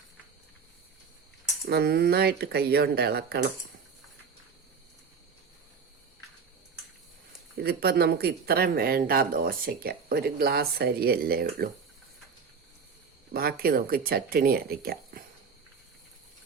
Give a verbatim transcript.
നന്നായിട്ട് കൈകൊണ്ട് ഇളക്കണം. ഇതിപ്പം നമുക്ക് ഇത്രയും വേണ്ട ദോശയ്ക്ക്, ഒരു ഗ്ലാസ് അരിയല്ലേ ഉള്ളൂ. ബാക്കി നമുക്ക് ചട്നി അരയ്ക്കാം.